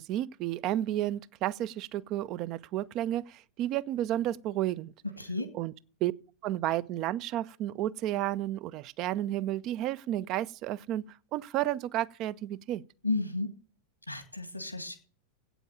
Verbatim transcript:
Musik wie Ambient, klassische Stücke oder Naturklänge, die wirken besonders beruhigend. Okay. Und Bilder von weiten Landschaften, Ozeanen oder Sternenhimmel, die helfen, den Geist zu öffnen und fördern sogar Kreativität. Mhm. Ach, das ist ja schön.